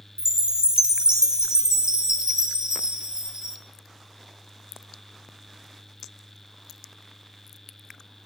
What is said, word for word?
(no speech)